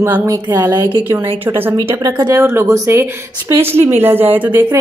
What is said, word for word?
दिमाग में ख्याल आया कि क्यों ना एक छोटा सा मीटअप रखा जाए और लोगों से स्पेशली मिला जाए। तो देख रहे